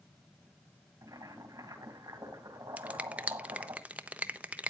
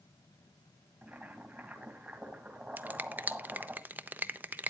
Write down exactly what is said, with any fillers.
(no speech)